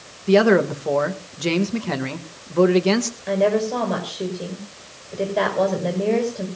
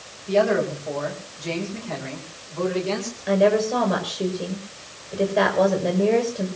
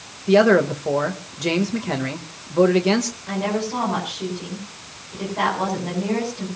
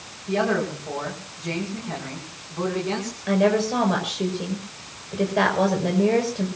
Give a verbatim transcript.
The other of the four, James McHenry, voted against. I never saw much shooting, but if that wasn't the nearest to